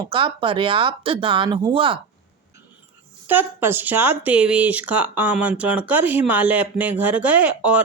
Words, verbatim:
का पर्याप्त दान हुआ। तत्पश्चात देवेश का आमंत्रण कर हिमालय अपने घर गए और